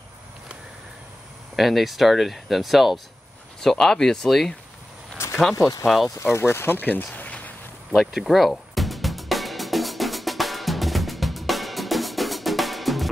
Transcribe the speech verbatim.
and they started themselves. So obviously, compost piles are where pumpkins like to grow.